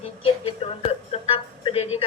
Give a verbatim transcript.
sedikit gitu untuk tetap pendidikan